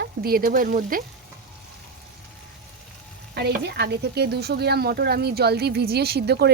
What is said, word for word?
দিয়ে দেবো এর মধ্যে। আর এই যে আগে থেকে দুশো গ্রাম মটর আমি জল দিয়ে ভিজিয়ে সিদ্ধ করে